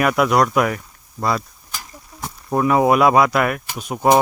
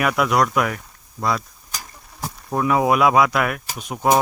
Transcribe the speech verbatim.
आता झोडतोय भात, पूर्ण ओला भात आहे तो सुका